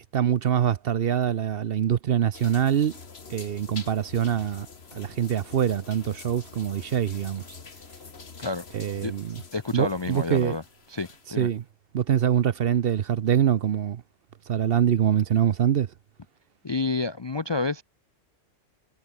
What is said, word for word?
está mucho más bastardeada la, la industria nacional eh, en comparación a, a la gente de afuera, tanto shows como D Js, digamos. Claro, eh, he escuchado vos, lo mismo, ya, que, verdad. Sí, sí. ¿Vos tenés algún referente del hard techno como Sara Landry, como mencionábamos antes? Y muchas veces